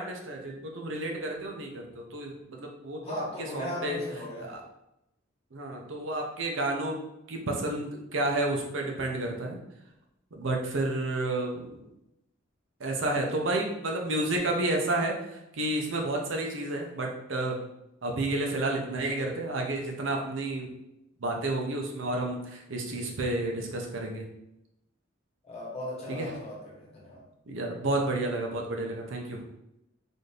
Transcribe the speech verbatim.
Artist है जिनको तुम रिलेट करते हो नहीं करते हो, तो मतलब वो हाँ, आपके सॉन्ग पे हाँ तो वो आपके गानों की पसंद क्या है उस पर डिपेंड करता है। बट फिर ऐसा है तो भाई मतलब म्यूजिक अभी ऐसा है कि इसमें बहुत सारी चीज़ है, बट अभी के लिए फिलहाल इतना ही करते हैं। आगे जितना अपनी बातें होंगी उसमें और हम इस चीज़ पे डिस्कस करेंगे। बहुत अच्छा लगा आपसे बात करके, धन्यवाद यार, बहुत बढ़िया लगा, बहुत बढ़िया लगा, थैंक यू।